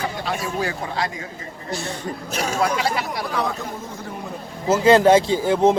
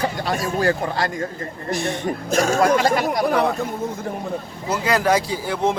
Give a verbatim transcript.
ebo ya Qur'ani ruwa kalkal kalkal wanga da ake ebo